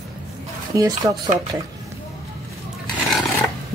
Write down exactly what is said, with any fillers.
ये stock soft है।